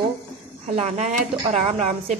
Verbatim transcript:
हिलाना है तो आराम आराम से